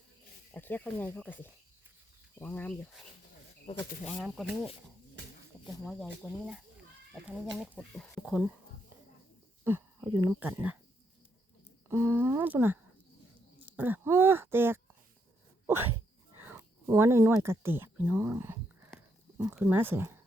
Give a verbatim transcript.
อาเคียเขาใหญ่เขาก็สิหัวงามอยู่เขาก็สิหัวงามกว่านี้ก็จะหัวใหญ่กว่านี้นะแต่ท่านี้ยังไม่ขุดทุกคนเขาอยู่น้ำกันนะอ๋อตัวน่ะอะไรหัวแตกโอ้ยหัวน้อยๆกระแตกพี่น้องขึ้นมาสิ